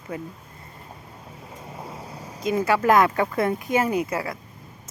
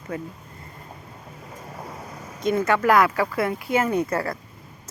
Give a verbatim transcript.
เพิ่นกินกับลาบกับเครื่องเคียงนี่ก็